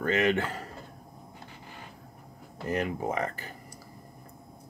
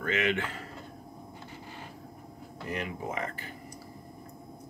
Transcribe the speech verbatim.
red, and black.